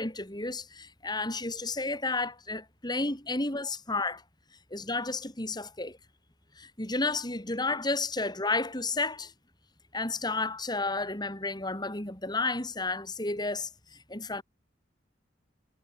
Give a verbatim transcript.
interviews, and she used to say that uh, playing anyone's part is not just a piece of cake. You do not, you do not just uh, drive to set and start uh, remembering or mugging up the lines and say this in front